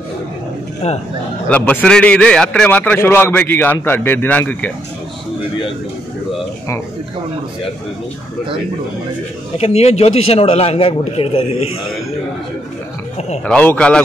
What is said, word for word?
ಅಲ್ಲ, bus ready ಇದೆ, ಯಾತ್ರೆ ಮಾತ್ರ ಶುರು ಆಗ್ಬೇಕೀಗ ಅಂತ ಡೇ ದಿನಾಂಕಕ್ಕೆ. ಯಾಕಂದ್ರೆ ನೀವೇನು ಜ್ಯೋತಿಷ್ಯ ನೋಡಲ್ಲ, ಹಂಗಾಗ್ಬಿಟ್ಟು ಕೇಳ್ತಾ ಇದೀವಿ. ರಾಹು ಕಾಲ